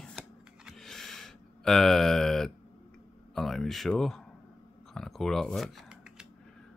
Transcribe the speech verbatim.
Uh, I'm not even sure. Kind of cool artwork.